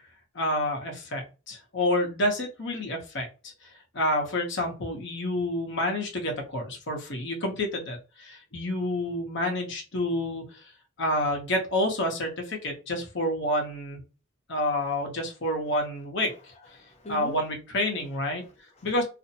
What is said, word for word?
uh, affect, or does it really affect? Uh, for example, you managed to get a course for free, you completed it, you managed to uh, get also a certificate just for one uh, just for one week, uh, Mm-hmm. one week training, right? Because